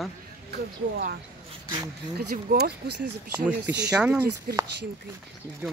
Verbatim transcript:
Кагуа. Угу. Кадивго, вкусный запеченный суши с перчинкой. Идем.